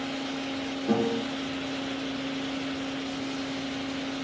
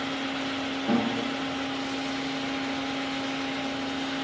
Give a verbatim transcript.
(no speech)